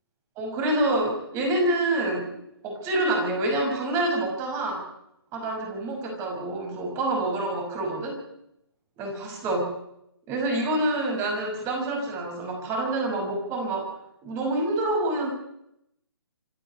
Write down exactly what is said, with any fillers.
어 그래서 얘네는 억지로는 안 해요. 왜냐하면 박나래도 먹다가 "아 나 이제 못 먹겠다."고 그러면서 오빠가 먹으라고 막 그러거든. 내가 봤어. 그래서 이거는 나는 부담스럽진 않았어. 막 다른 데는 막 먹방 막 너무 힘들어 보이는